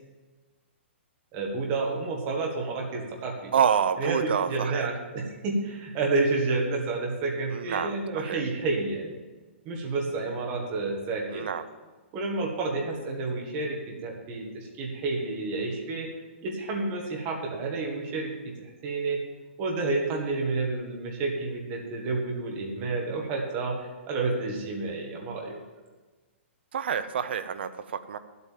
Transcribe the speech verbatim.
آآ بوذا ومواصلات ومراكز ثقافية، آه يعني هذا بوذا يشجّعني صحيح. على هذا يشجّع الناس على السكن فيه نعم لأنه صحيح. حي حي يعني، مش بس عمارات آه، ساكنة. نعم. ولمّا الفرد يحس أنه يشارك في ت في تشكيل الحي الذي يعيش فيه، يتحمس يحافظ عليه ويشارك في تحسينه، وهذا يقلل من المشاكل مثل التلوث والإهمال أو حتى العزلة الاجتماعية، ما رأيك؟ صحيح، صحيح، أنا أتفق معك.